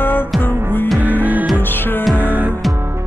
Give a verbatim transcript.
we will share.